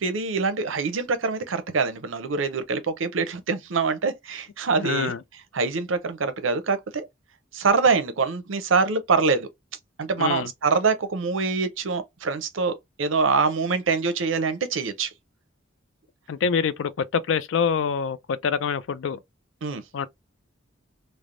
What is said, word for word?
ఇది ఇలాంటి హైజీన్ ప్రకారం అయితే కరెక్ట్ కాదండి. ఇప్పుడు నలుగురు, ఐదుగురు కలిపి ఒకే ప్లేట్‌లో తింటున్నాం అంటే అది ఆ! హైజీన్ ప్రకారం కరెక్ట్ కాదు. కాకపోతే సరదా అండి. కొన్ని సార్లు పర్లేదు. అంటే మనం హ్మ్. సరదాకి ఒక మూవ్ ఎయొచ్చు. ఫ్రెండ్స్‌తో ఏదో ఆ మూవ్‌మెంట్ ఎంజాయ్ చేయాలి అంటే చేయొచ్చు. అంటే మీరిప్పుడు కొత్త ప్లేస్‌లో కొత్త రకమైన ఫుడ్డు హ్మ్. వం